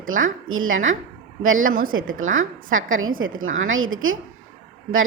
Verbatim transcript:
சேர்த்துக்கலாம், இல்லைன்னா வெல்லமும் சேர்த்துக்கலாம், சர்க்கரையும் சேர்த்துக்கலாம். ஆனால் இதுக்கு